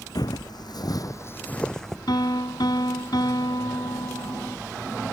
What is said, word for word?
(no speech)